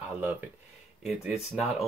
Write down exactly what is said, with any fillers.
I love it. It it's not